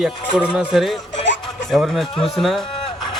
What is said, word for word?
ఎక్కడున్నా సరే ఎవరైనా చూసినా